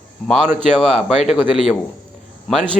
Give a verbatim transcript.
మానుచేవ బయటకు తెలియవు. మనిషి